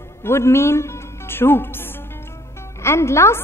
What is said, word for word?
would mean troops. And last